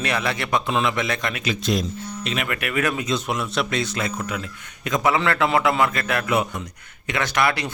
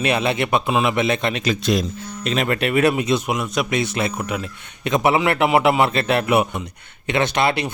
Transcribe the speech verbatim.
అలాగే పక్కన ఉన్న బెల్ ఐకాన్ని క్లిక్ చేయండి. ఇక నేను పెట్టే వీడియో మీకు యూస్ఫుల్ వస్తే ప్లీజ్ లైక్ కొట్టండి. ఇక పొలంనే టమోటా మార్కెట్ యార్డ్లో ఉంది. ఇక్కడ స్టార్టింగ్